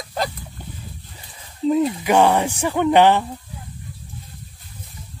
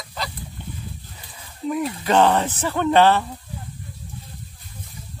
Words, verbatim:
My gosh, ako na.